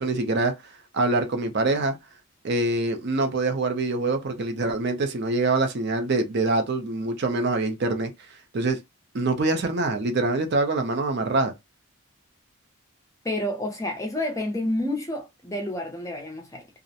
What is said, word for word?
ni siquiera hablar con mi pareja. Eh, no podía jugar videojuegos porque literalmente si no llegaba la señal de, de datos, mucho menos había internet. Entonces, no podía hacer nada. Literalmente estaba con las manos amarradas. Pero, o sea, eso depende mucho del lugar donde vayamos a ir.